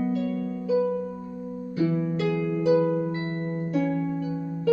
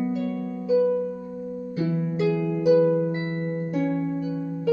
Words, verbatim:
(no speech)